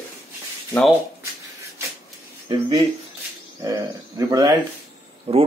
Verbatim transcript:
Now, if we uh, represent root